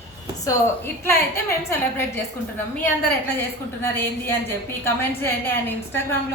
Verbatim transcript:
So ఇట్లా అయితే మేము సెలబ్రేట్ చేసుకుంటున్నాం. మీ అందరు ఎట్లా చేసుకుంటున్నారు ఏంటి అని చెప్పి కమెంట్స్ చేయండి. అండ్ ఇన్స్టాగ్రామ్లో